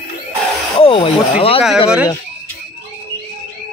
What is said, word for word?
ओ भैया